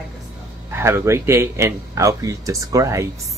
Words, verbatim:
Have a great day, and I hope you subscribe.